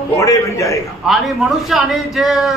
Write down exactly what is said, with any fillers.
घोड़े बन जाएगा। आणि मनुष्य आणि जे